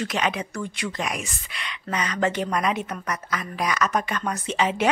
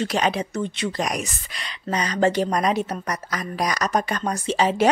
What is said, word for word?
juga ada tujuh guys. Nah, bagaimana di tempat Anda? Apakah masih ada